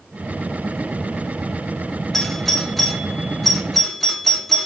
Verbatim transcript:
(no speech)